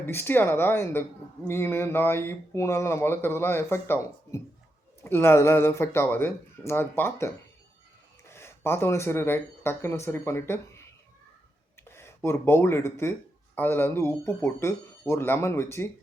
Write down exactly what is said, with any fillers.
டிஸ்டி ஆனால் தான் இந்த மீன் நாய் பூனாலாம் நம்ம வளர்க்குறதுலாம் எஃபெக்ட் ஆகும். இல்லை அதெல்லாம் எதுவும் எஃபெக்ட் ஆகாது. நான் அது பார்த்தேன். பார்த்தோன்னே சரி ரைட் டக்குன்னு சரி பண்ணிவிட்டு ஒரு பவுல் எடுத்து அதில் வந்து உப்பு போட்டு ஒரு லெமன் வச்சு